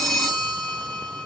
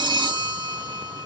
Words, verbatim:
(no speech)